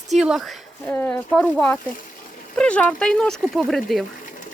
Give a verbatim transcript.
стілах е, парувати. Прижав та й ножку повредив.